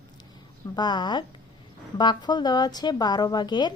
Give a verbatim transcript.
বাঘ, ভাগফল দেওয়া আছে বারো ভাগের